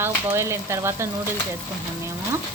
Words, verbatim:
బాగా బాయిల్ అయిన తర్వాత నూడిల్స్ వేసుకుంటాం మేము.